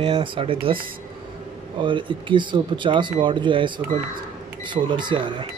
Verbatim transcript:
साढ़े दस और इक्कीस सौ पचास वाट जो है इस वक्त सोलर से आ रहा है।